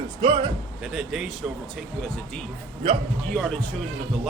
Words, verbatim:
Go ahead. That that day should overtake you as a D. Yep. Ye are the children of the light.